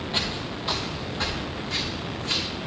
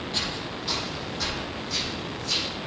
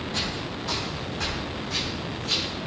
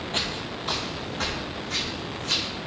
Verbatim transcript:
(no speech)